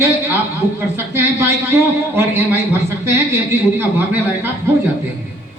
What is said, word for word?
आप बुक कर सकते हैं बाइक को और ई एम आई भर सकते हैं, क्योंकि उतना भरने लायक आप हो जाते हैं।